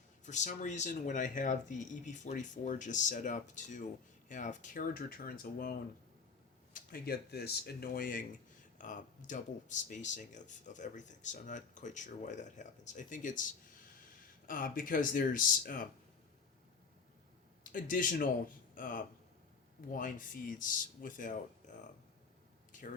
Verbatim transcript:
For some reason, when I have the E P forty-four just set up to have carriage returns alone, I get this annoying uh, double spacing of, of everything. So I'm not quite sure why that happens. I think it's uh, because there's uh, additional uh, line feeds without uh,